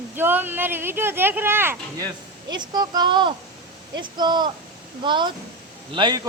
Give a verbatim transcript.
जो मेरी वीडियो देख रहे हैं, यस, इसको कहो, इसको बहुत लाइक